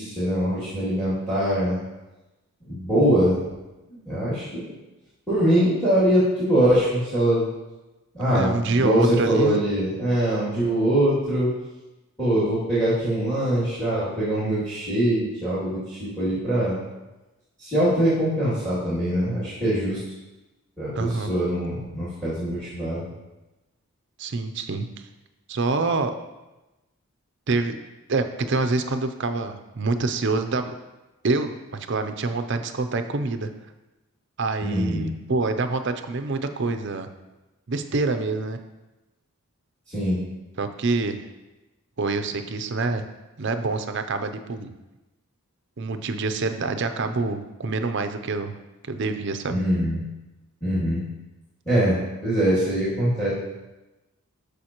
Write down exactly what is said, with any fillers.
ter uma rotina alimentar, né, boa, eu acho que, por mim, estaria tudo ótimo se ela, É, ah, um dia ou igual você outro falou ali. ali, é, um dia ou outro, pô, eu vou pegar aqui um lanche, ah, vou pegar um milkshake, algo do tipo ali, pra se auto-recompensar também, né? Acho que é justo pra Aham. pessoa não, não ficar desmotivada. Sim, sim. Só teve. É, porque tem umas vezes quando eu ficava muito ansioso, dava... eu, particularmente, tinha vontade de descontar em comida. Aí, Hum, pô, aí dá vontade de comer muita coisa. Besteira mesmo, né? sim. Só que, pô, eu sei que isso, né, não é bom, só que acaba ali por um motivo de ansiedade, eu acabo comendo mais do que eu, que eu devia, sabe? Hum, uhum. É, pois é, isso aí acontece.